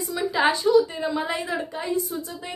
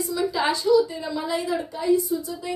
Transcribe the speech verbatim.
मिनिटं अशी होते ना, मला इधड काही सुचत